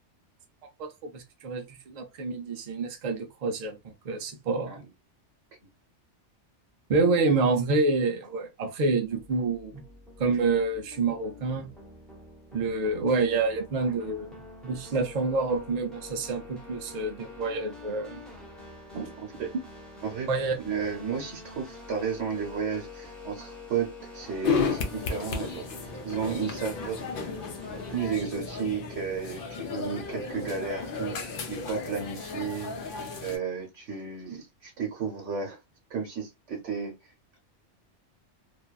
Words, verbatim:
Non, pas trop, parce que tu restes juste une après-midi. C'est une escale de croisière, donc euh, c'est pas. Mais oui, mais en vrai, ouais. Après, du coup, comme euh, je suis marocain, le, ouais, il y a, il y a plein de destinations au Maroc, mais bon, ça c'est un peu plus euh, des voyages. euh, En vrai, en vrai, voyages. euh, moi aussi je trouve, t'as raison, les voyages entre potes, c'est c'est différent. Ils ont une saveur plus exotique, euh, tu vis quelques galères, tu n'es pas planifié, euh, tu, tu découvres euh, comme si t'étais